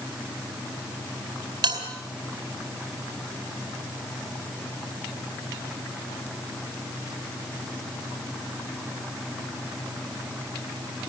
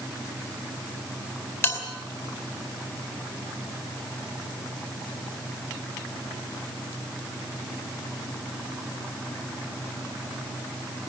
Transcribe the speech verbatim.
(no speech)